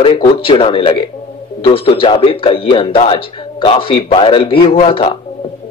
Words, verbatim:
को चिढ़ाने लगे। दोस्तों, जावेद का ये अंदाज काफी वायरल भी हुआ था।